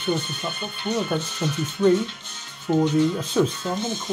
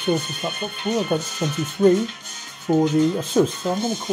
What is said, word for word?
Surface Laptop three against twenty-three for the Asus. So I'm going to call